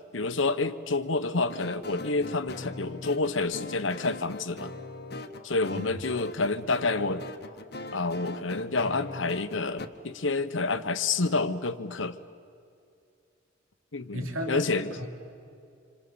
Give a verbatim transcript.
比如说，诶，周末的话，可能我因为他们才有周末才有时间来看房子嘛，所以我们就可能大概我啊，我可能要安排一个一天，可能安排四到五个顾客，嗯，一天而且